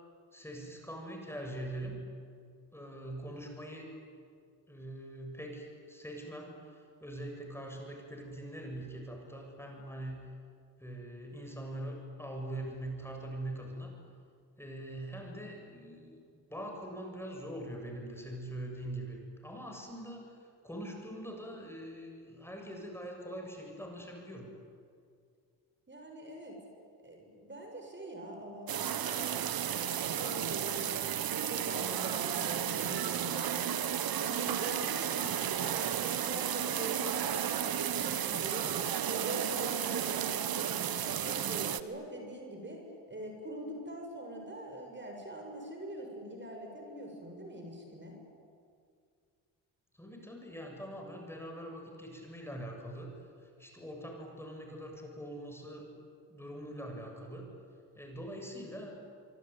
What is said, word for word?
sessiz kalmayı tercih ederim. Ee, konuşmayı e, pek seçmem. Özellikle karşımdakileri dinlerim ilk etapta. Hem hani e, insanları algılayabilmek, tartabilmek adına. E, hem de e, bağ kurmam biraz zor oluyor benim de senin söylediğin gibi. Ama aslında konuştuğumda da e, herkesle gayet kolay bir şekilde anlaşabiliyorum. Yani evet. E, bence şey ya ama dediğin gibi e, kurulduktan sonra da e, gerçi anlaşabiliyorsun, ilerletebiliyorsun değil mi ilişkini? Tabii tabii yani tamamen beraber vakit geçirme ile alakalı. İşte ortak noktanın ne kadar çok olması durumuyla alakalı. E, dolayısıyla